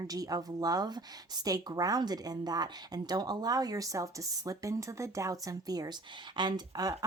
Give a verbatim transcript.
energy of love. Stay grounded in that and don't allow yourself to slip into the doubts and fears. And uh,